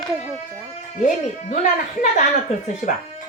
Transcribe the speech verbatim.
예미 누나는 하나도 안 엎었어 시바.